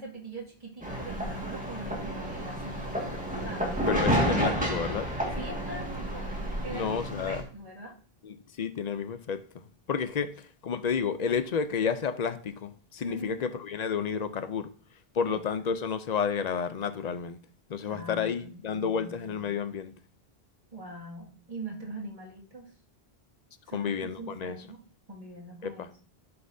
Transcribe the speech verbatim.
Ese pitillo chiquitito. Pero es de plástico, ¿verdad? Sí, no, o sea, efecto, ¿verdad? Sí, tiene el mismo efecto. Porque es que, como te digo, el hecho de que ya sea plástico significa que proviene de un hidrocarburo. Por lo tanto, eso no se va a degradar naturalmente. Entonces va a estar Ah, ahí dando vueltas en el medio ambiente, wow. Y nuestros animalitos, ¿sabes qué conviviendo con eso. sucede conviviendo con Epa. eso?